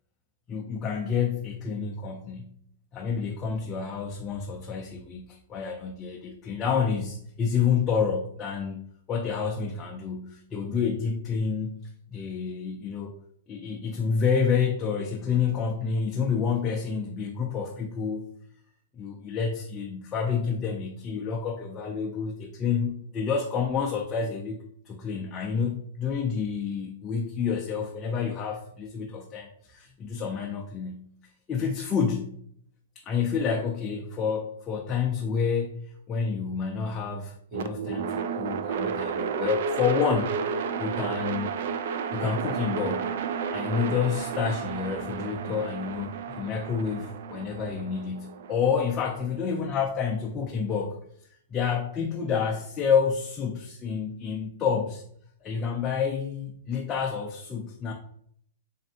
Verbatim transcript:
you you can get a cleaning company and maybe they come to your house once or twice a week while you're not there. They clean. That one is is even thorough than what a housemaid can do. They will do a deep clean. They you know it, it, it will be very very thorough. It's a cleaning company. It won't be one person. It'll be a group of people. You you let you probably give them a key. You lock up your valuables. They clean. They just come once or twice a week to clean. And you know during the week you yourself, whenever you have a little bit of time, you do some minor cleaning. If it's food and you feel like okay for for times where when you might not have enough time to cook or whatever, well for one you can you can cook in bulk and you know just stash in your refrigerator and you know you microwave whenever you need it. Or in fact if you don't even have time to cook in bulk, there are people that sell soups in in tubs and you can buy liters of soup now